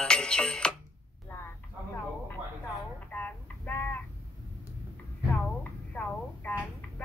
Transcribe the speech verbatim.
là sáu sáu tám ba sáu sáu tám ba.